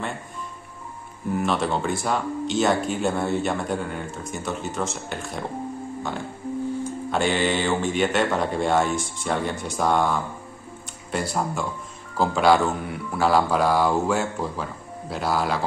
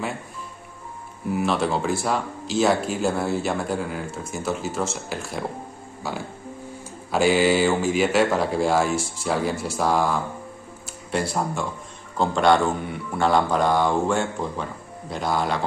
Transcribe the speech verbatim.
No tengo prisa y aquí le voy a meter en el trescientos litros el Geo, ¿vale? Haré un billete para que veáis si alguien se está pensando comprar un, una lámpara U V, pues bueno, verá la